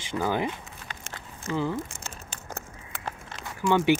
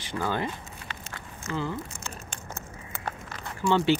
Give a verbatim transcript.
No. Mm. Come on, big